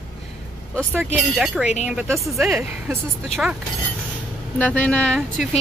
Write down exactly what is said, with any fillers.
let's start getting decorating, but this is it. This is the truck. Nothing uh, too fancy.